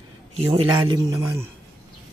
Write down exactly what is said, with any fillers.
Yung ilalim naman.